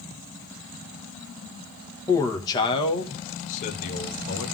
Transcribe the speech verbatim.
Poor child, said the old poet.